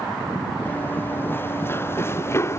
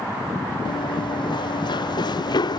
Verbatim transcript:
(no speech)